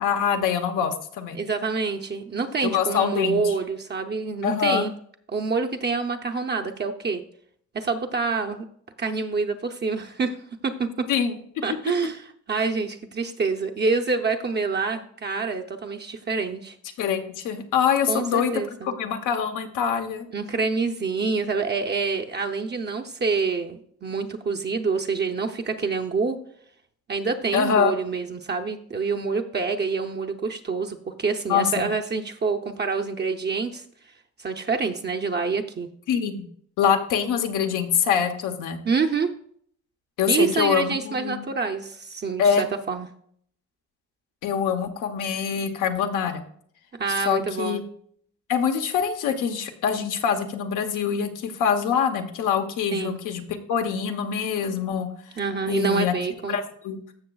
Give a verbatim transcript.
Ah, daí eu não gosto também. Exatamente. Não tem, Eu tipo, gosto ao um dente. molho, sabe? Não Aham. tem. O molho que tem é uma macarronada, que é o quê? É só botar a carne moída por cima. Sim. Ai, gente, que tristeza. E aí você vai comer lá, cara, é totalmente diferente. Diferente. Ai, eu Com sou doida pra certeza. comer macarrão na Itália. Um cremezinho, sabe? É, é- além de não ser muito cozido, ou seja, ele não fica aquele angu, ainda tem o molho Aham. mesmo, sabe? E o molho pega e é um molho gostoso, porque assim, Nossa, até, se a gente for comparar os ingredientes, são diferentes, né, de lá e aqui. sim. Lá tem os ingredientes certos, né? Uhum. Eu E sei que são eu ingredientes mais amo, naturais, sim, de certa é, forma. eu amo comer carbonara. Ah, Só muito que bom. é muito diferente da que a gente, a gente faz aqui no Brasil e aqui faz lá, né? Porque lá o queijo é o Sim. queijo pecorino mesmo. Aham. E não é E aqui no bacon. Brasil.